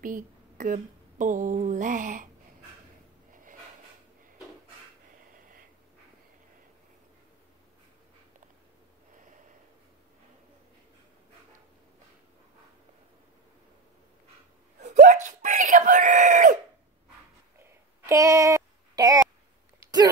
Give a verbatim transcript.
Peekaboo. What's peekaboo?